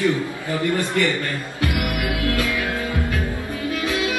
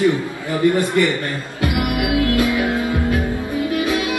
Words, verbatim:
L B, let's get it, man.